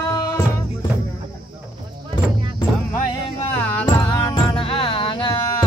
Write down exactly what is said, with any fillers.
(no speech)